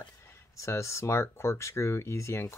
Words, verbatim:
It says smart, corkscrew, easy, and